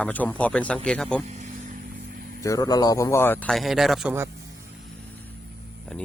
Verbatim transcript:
มาชมพอเป็นสังเกตครับผมเจอรถรอๆผมก็ถ่ายให้ได้รับชมครับ